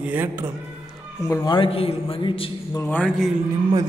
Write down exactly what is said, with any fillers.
ஏற்றம், உங்கள் வாழ்க்கையில் மகிழ்ச்சி, உங்கள் வாழ்க்கையில் நிம்மதி.